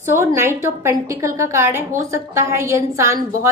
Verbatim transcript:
So night of pentacle का card है। हो सकता है ये इंसान बहुत